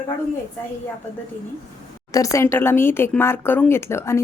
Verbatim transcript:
काढून घ्यायचा आहे या पद्धतीने। तर सेंटरला मी इथे एक मार्क करून घेतलं आणि